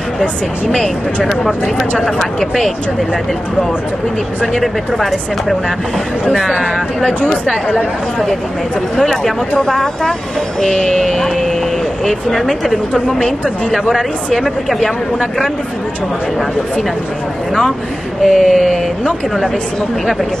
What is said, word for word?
del sentimento, cioè il rapporto di facciata fa anche peggio del, del divorzio, quindi bisognerebbe trovare sempre una, una, una giusta, la giusta via di mezzo. Noi l'abbiamo trovata e, e finalmente è venuto il momento di lavorare insieme, perché abbiamo una grande fiducia uno nell'altro, finalmente, no? Eh, non che non l'avessimo prima, perché